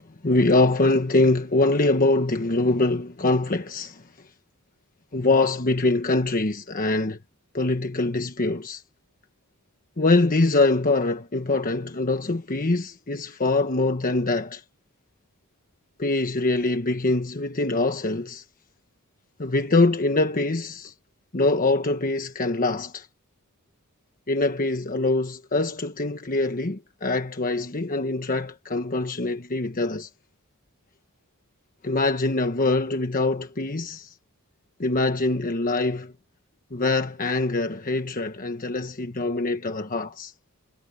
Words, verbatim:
We often think only about the global conflicts, wars between countries, and political disputes. While these are important, important, and also peace is far more than that. Peace really begins within ourselves. Without inner peace, no outer peace can last. Inner peace allows us to think clearly, act wisely, and interact compassionately with others. Imagine a world without peace. Imagine a life where anger, hatred, and jealousy dominate our hearts.